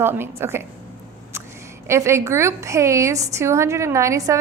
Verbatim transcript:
all it means. Okay. If a group pays two hundred ninety-seven